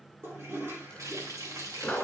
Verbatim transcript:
(no speech)